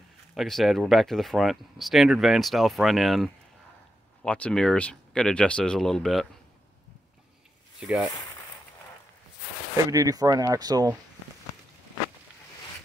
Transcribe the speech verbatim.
like I said, we're back to the front. Standard van style front end. Lots of mirrors. Got to adjust those a little bit. So you got heavy duty front axle.